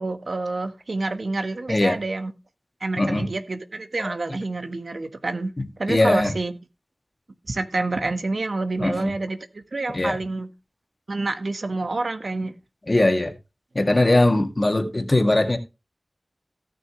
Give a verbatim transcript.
eee, hingar-bingar gitu biasanya Iya. ada yang American Mhm. Idiot gitu kan itu yang agak hingar-bingar gitu kan. Tapi kalau Iya. si September Ends ini yang lebih Mhm. mellow-nya dan itu justru yang Iya. paling ngena di semua orang kayaknya. Iya iya. Ya karena dia balut itu ibaratnya